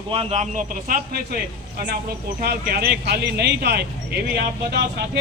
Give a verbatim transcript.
ભગવાન રામનો પ્રસાદ થશે અને આપણો કોઠાર ક્યારેય ખાલી નહીં થાય એવી આપ બધા સાથે